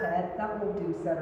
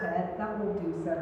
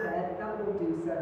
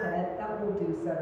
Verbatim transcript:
That will do so.